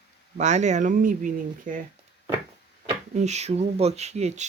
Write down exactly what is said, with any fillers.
بله الان میبینیم که این شروع با کیه،